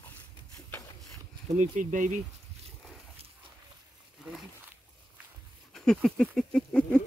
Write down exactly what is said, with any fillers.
Let me feed baby. Baby.